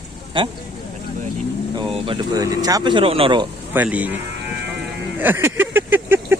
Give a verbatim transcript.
Hah? Batu Berlin. Oh, batu Berlin. Siapa suruh norok Berlin?